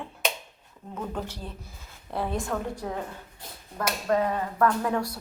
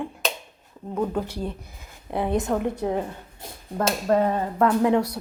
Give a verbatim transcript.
ውዶችዬ የሰው ልጅ ባመነው